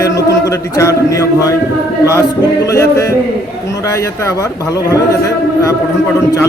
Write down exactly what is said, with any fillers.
নতুন করে টিচার নিয়োগ হয়, প্লাস স্কুলগুলো যাতে পুনরায় যাতে আবার ভালোভাবে যাতে পঠন পাঠন চালু